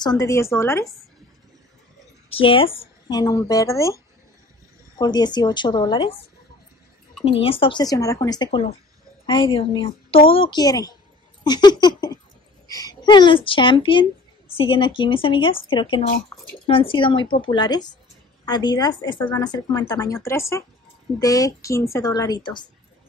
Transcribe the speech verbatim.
son de diez dólares. Kies en un verde por dieciocho dólares. Mi niña está obsesionada con este color. Ay, Dios mío, todo quiere. Los Champion siguen aquí, mis amigas. Creo que no, no han sido muy populares. Adidas, estas van a ser como en tamaño trece, de quince dolaritos.